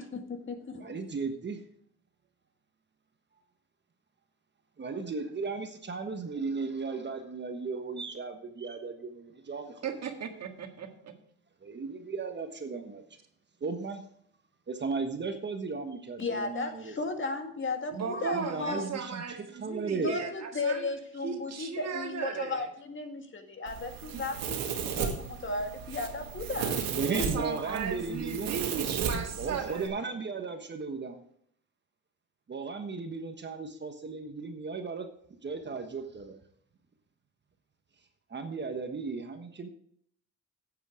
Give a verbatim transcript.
ولی جدی ولی جدی رمیسی چند روز میری نمیای بعد میای یه و این جو بیادبی رو میبینی جا میخواد. خیلی بیادب شدم بچه. صبح من حسام عزیزی داشت بازی رام میکرد. بیادب شدن؟ بیادب بودن؟ حسام عزیزی دیگه دلشون بودی متوجه نمیشدی. ازتون زفت متوجه بیادب بودن. حسام عزیزی هیچ مسئله. خود منم بیادب شده بودم. واقعا میری بیرون چند روز فاصله میگیری میای برات جای تعجب داره. هم بیادبی همین که